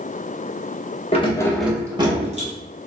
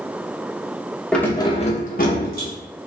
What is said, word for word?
(no speech)